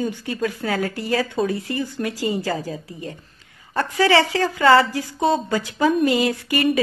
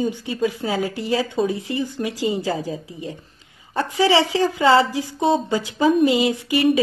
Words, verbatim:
उसकी पर्सनैलिटी है थोड़ी सी उसमें चेंज आ जाती है। अक्सर ऐसे अफराद जिसको बचपन में स्किन